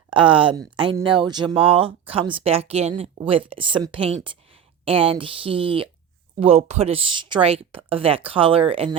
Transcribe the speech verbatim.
Um, I know Jamal comes back in with some paint, and he will put a stripe of that color, and